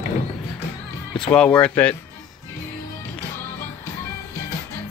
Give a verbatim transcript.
It's well worth it.